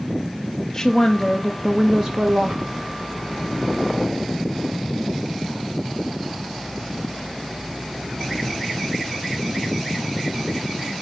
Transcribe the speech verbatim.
She wondered if the windows were locked.